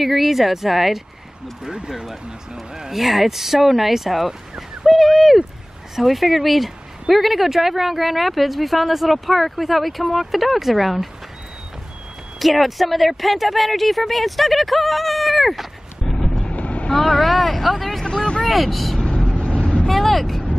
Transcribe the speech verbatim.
degrees outside. The birds are letting us know that. Yeah, it's so nice out. Woo! So we figured we'd, we were gonna go drive around Grand Rapids. We found this little park. We thought we'd come walk the dogs around. Get out some of their pent-up energy from being stuck in a car! All right, oh, there's the blue bridge. Hey, look.